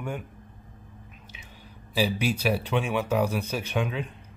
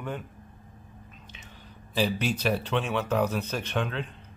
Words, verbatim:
It beats at twenty-one thousand six hundred.